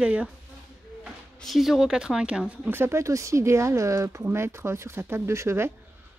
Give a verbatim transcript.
d'ailleurs. six euros quatre-vingt-quinze. Donc ça peut être aussi idéal pour mettre sur sa table de chevet.